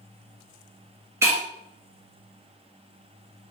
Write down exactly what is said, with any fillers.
(no speech)